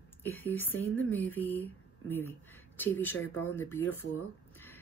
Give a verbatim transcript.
If you've seen the movie, movie, T V show Bold and the Beautiful,